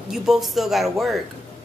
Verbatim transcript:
you both still gotta work.